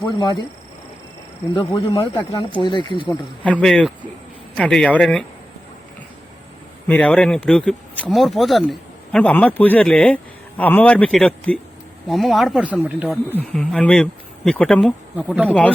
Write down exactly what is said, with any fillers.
పూజ మాది రెండో పూజ మాది తక్కువ పూజలు ఎక్కించుకుంటారు. అంటే అంటే ఎవరని మీరు ఎవరైనా ఇప్పుడు అమ్మవారి పూజారిని అంటే అమ్మవారి పూజారులే అమ్మవారి మీకు ఎడొచ్చి మా అమ్మ ఆడపడుతుంది అనమాట ఇంటి వాడు. అండ్ మీ మీ కుటుంబం మా కుటుంబం